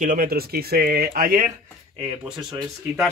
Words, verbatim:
kilómetros que hice ayer, eh, pues eso es quitar